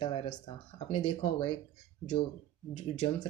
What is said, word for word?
Virus था। आपने देखा होगा एक जो जर्म्स